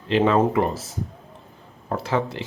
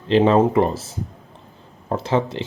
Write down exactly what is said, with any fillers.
a noun clause, অর্থাৎ